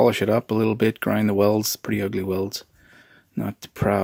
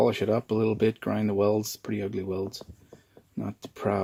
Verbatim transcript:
polish it up a little bit, grind the welds, pretty ugly welds. Not proud.